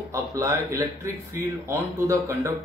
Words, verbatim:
apply electric field onto the conductor